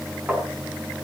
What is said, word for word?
(no speech)